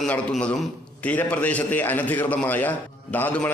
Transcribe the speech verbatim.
നടത്തുന്നതും തീരപ്രദേശത്തെ അനധികൃതമായ ധാതുമണൽ